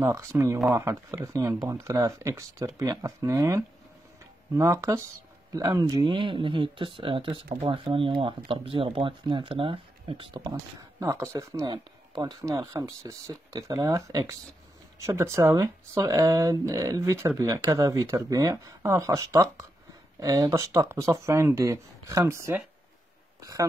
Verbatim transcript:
ناقص مية واحد وثلاثين بوينت ثلاثة إكس تربيع اثنين ناقص الام جي اللي هي تسعة تسعة بوينت ثمانية واحد ضرب زيرو بوينت اثنين ثلاثة إكس طبعا ناقص اثنين بوينت اثنين خمسة ستة ثلاثة إكس. شو بدها تساوي؟ الفي تربيع كذا في تربيع. أنا راح أشتق، بشتق بصفي عندي خمسة